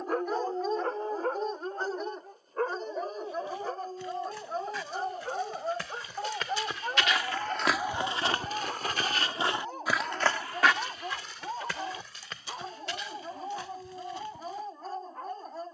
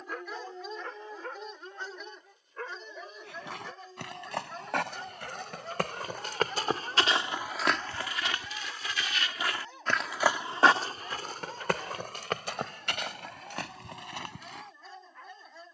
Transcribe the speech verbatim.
(no speech)